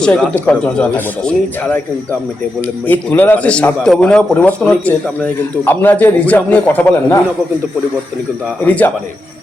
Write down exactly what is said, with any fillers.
অভিনয় পরিবর্তন হচ্ছে। আপনারা যে রিজার্ভ নিয়ে কথা বলেন না, কিন্তু পরিবর্তন কিন্তু